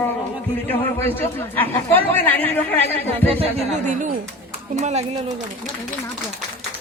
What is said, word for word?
মিলিত হৈ গৈছো সকলোকে নাৰী দিৱসৰ আজি দিলো দিলো কোনোবা লাগিলে লৈ যাব